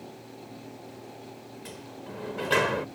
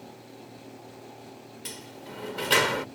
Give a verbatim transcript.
(no speech)